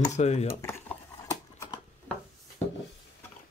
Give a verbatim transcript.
say, yeah.